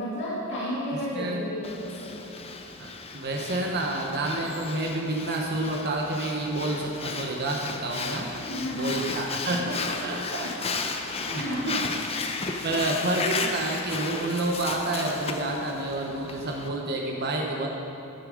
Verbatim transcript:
मतलब टाइम वैसे है ना गाने तो मैं भी बिना सुर और ताल के भी बोल सकता हूँ, गा सकता हूँ ना बोल पर फर्क इतना है कि उन लोगों को आता है, मुझे आता है और मुझे सब बोलते हैं कि भाई